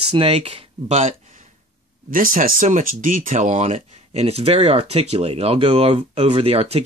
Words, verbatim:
snake, but this has so much detail on it, and it's very articulated. I'll go over the articulation